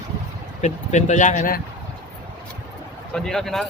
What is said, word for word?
เป็นเป็นตัวอย่างไงนะสวัสดีครับพี่นัท